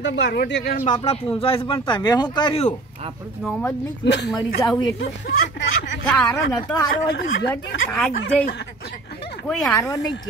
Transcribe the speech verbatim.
તો બારવટી કરીને બાપડા પૂંજાય છે પણ તમે શું કર્યું? આપણું નોમ જ નહીં મરી જાવ એટલે હારો નતો હારો હજી ગયો કાજ જઈ કોઈ હારો નહીં.